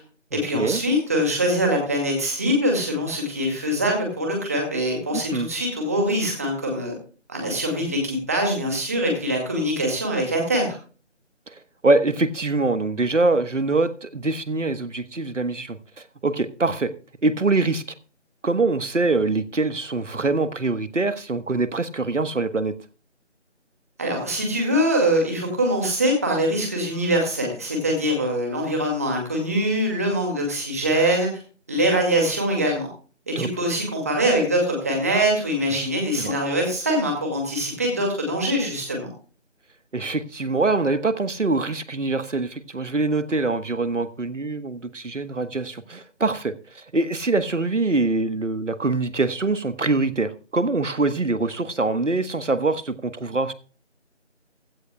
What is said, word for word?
Et puis OK. ensuite, heu, choisir la planète cible selon ce qui est faisable pour le club et penser tout de Mmh. suite aux gros risques, hein, comme, heu, bah, la survie de l'équipage bien sûr et puis la communication avec la Terre. Ouais, effectivement, donc déjà, je note définir les objectifs de la mission. OK, parfait. Et pour les risques, comment on sait, heu, lesquels sont vraiment prioritaires si on connaît presque rien sur les planètes? Alors si tu veux, heu, il faut commencer par les risques universels, c'est-à-dire, heu, l'environnement inconnu, le manque d'oxygène, les radiations également. Et tu peux Top. aussi comparer avec d'autres planètes ou imaginer des Ouais. scénarios extrêmes, hein, pour anticiper d'autres dangers justement. Effectivement, ouais, on n'avait pas pensé aux risques universels, effectivement. Je vais les noter là, environnement inconnu, manque d'oxygène, radiation. Parfait. Et si la survie et le- la communication sont prioritaires, comment on choisit les ressources à emmener sans savoir ce qu'on trouvera?